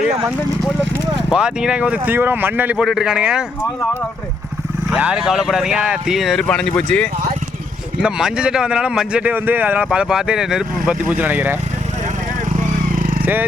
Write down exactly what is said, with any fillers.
பாத்தீங்கன்னா இங்க வந்து தீவிரம் மண்ணள்ளி போட்டுட்டு இருக்கானுங்க. யாரும் கவலைப்படாதீங்க, தீ நெருப்பு அணைஞ்சு போச்சு. இந்த மஞ்சள் சட்டை வந்தனால மஞ்சள் சட்டை வந்து அதனால பார்த்து பார்த்து நெருப்பு பற்றி போச்சுன்னு நினைக்கிறேன். சரி.